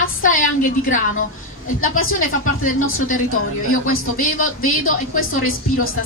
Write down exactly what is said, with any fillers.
pasta e anche di grano. La passione fa parte del nostro territorio, io questo vedo, vedo e questo respiro stasera.